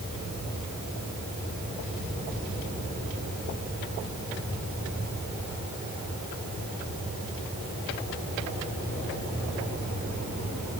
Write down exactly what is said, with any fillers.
(no speech)